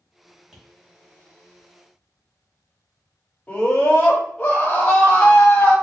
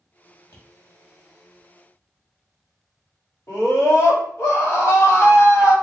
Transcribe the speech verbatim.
(no speech)